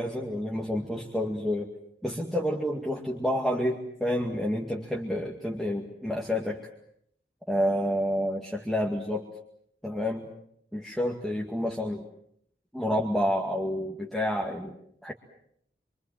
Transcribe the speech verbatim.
اللي هم فامبو ستارز. بس انت برضو بتروح تطبعها ليه؟ فاهم يعني؟ انت بتحب تطبع مقاساتك، آه شكلها بالظبط، تمام. مش شرط يكون مثلا مربع او بتاع يعني.